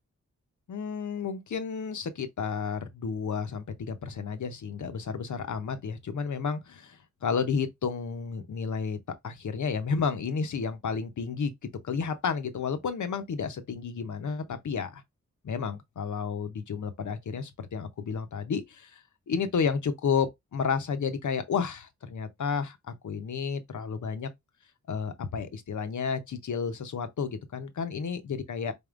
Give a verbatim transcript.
Mmm, mungkin sekitar dua sampai tiga persen aja sih, nggak besar-besar amat ya. Cuman memang kalau dihitung nilai ta akhirnya ya memang ini sih yang paling tinggi gitu, kelihatan gitu. Walaupun memang tidak setinggi gimana, tapi ya memang kalau dijumlah pada akhirnya seperti yang aku bilang tadi, ini tuh yang cukup merasa jadi kayak, wah ternyata aku ini terlalu banyak, eee, apa ya istilahnya, cicil sesuatu gitu kan. Kan ini jadi kayak